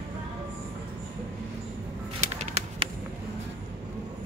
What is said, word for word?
(no speech)